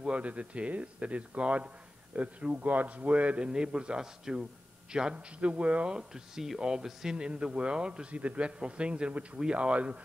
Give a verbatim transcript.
world as it is, that is, God, uh, through God's word, enables us to judge the world, to see all the sin in the world, to see the dreadful things in which we are